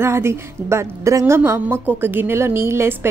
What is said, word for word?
అది భద్రంగా మా అమ్మకు ఒక గిన్నెలో నీళ్ళు వేసి